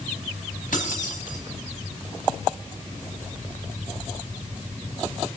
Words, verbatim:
(no speech)